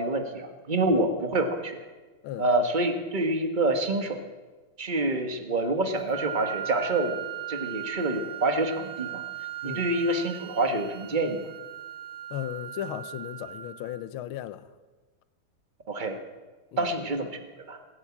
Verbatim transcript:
一个问题啊，因为我不会滑雪，嗯、呃，所以对于一个新手去，我如果想要去滑雪，假设我这个也去了有滑雪场的地方，你对于一个新手滑雪有什么建议吗？嗯，最好是能找一个专业的教练了。OK，当时你是怎么选的？